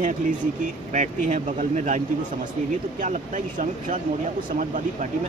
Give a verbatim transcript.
अखिलेश जी की बैठते हैं बगल में, राजनीति को समझते हुए, तो क्या लगता है कि स्वामी प्रसाद मौर्य को समाजवादी पार्टी में